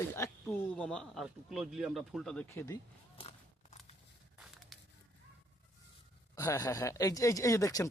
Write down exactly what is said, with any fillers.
একটু মামা আর একটু ক্লোজলি আমরা ফুলটা দেখিয়ে দিই। হ্যাঁ হ্যাঁ হ্যাঁ এই এই যে দেখছেন